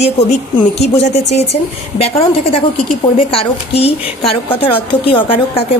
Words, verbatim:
দিয়ে কবি কি বোঝাতে চেয়েছেন। ব্যাকরণ থেকে দেখো কি কি পড়বে, কারক কি, কারক কথার অর্থ কি, অকারক কাকে